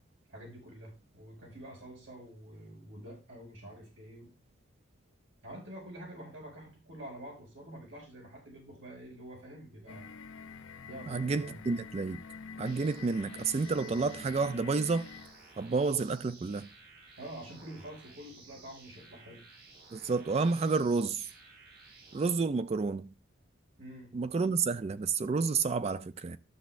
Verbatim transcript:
الحاجات دي كلها، وكان في بقى صلصه و- ودقه ومش عارف ايه. عملت بقى كل حاجه لوحدها بقى، حطيت كله على بعض، بس برضه ما بيطلعش زي ما حد بيطبخ بقى ايه اللي هو فاهم، بيبقى بيعرف عجنت يطبخ يعني. الدنيا تلاقيك، عجنت منك، اصل انت لو طلعت حاجة واحدة بايظة هتبوظ الأكلة كلها. اه عشان كله بيخلص وكله بتلاقي طعمه مش هيطلع حلو. بالظبط، واهم حاجة الرز، الرز والمكرونة. امم. المكرونة سهلة بس الرز صعب على فكرة يعني.